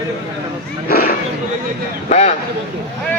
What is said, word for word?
হ্যাঁ